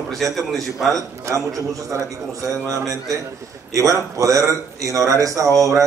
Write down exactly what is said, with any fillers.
Presidente municipal, me da mucho gusto estar aquí con ustedes nuevamente y bueno, poder inaugurar esta obra.